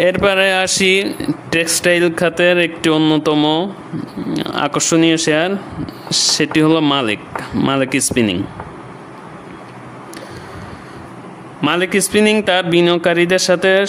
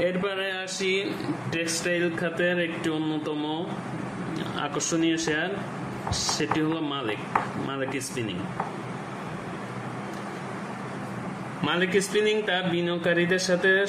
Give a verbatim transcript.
এরপরে আসি টেক্সটাইল খাতের একটি অন্যতম আকর্ষণীয় শেয়ার, সেটি হলো মালিক মালিক স্পিনিং। মালিক স্পিনিং তার বিনিয়োগকারীদের সাথে